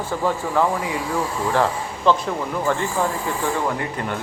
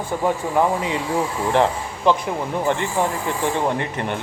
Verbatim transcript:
ಲೋಕಸಭಾ ಚುನಾವಣೆಯಲ್ಲಿಯೂ ಕೂಡ ಪಕ್ಷವನ್ನು ಅಧಿಕಾರಕ್ಕೆ ತರುವ ನಿಟ್ಟಿನಲ್ಲಿ